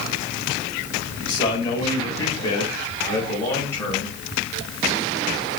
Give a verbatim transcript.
Sun knowing the creek bed, let the line turn,